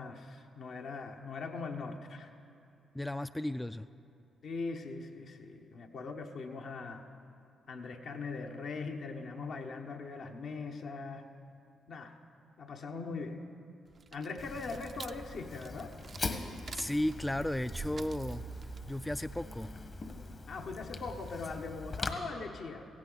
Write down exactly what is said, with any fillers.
no era, no era como el norte. De la más peligroso. Sí, sí, sí, sí. Me acuerdo que fuimos a Andrés Carne de Res y terminamos bailando arriba de las mesas. Nada, la pasamos muy bien. Andrés Carne de Res todavía existe, ¿verdad? Sí, claro, de hecho, yo fui hace poco. Ah, fuiste hace poco, pero al de Bogotá o al de Chía.